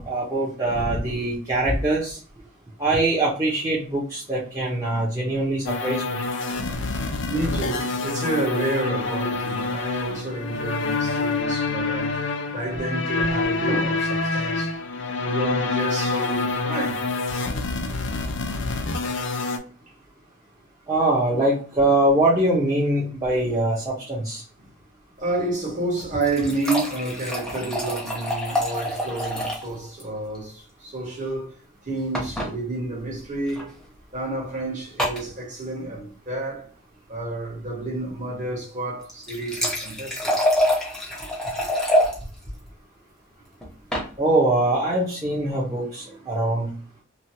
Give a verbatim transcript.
about uh, the characters. I appreciate books that can uh, genuinely surprise me. Me too. It's a rare quality. I also enjoy mysteries, but uh, like them to have a bit of substance beyond just solid crime. Ah, like uh, what do you mean by uh, substance? Uh, I suppose I mean uh, character development or exploring so- uh, social themes within the mystery. Dana French is excellent at that. Her Dublin Murder Squad series is fantastic. Oh, uh, I've seen her books around.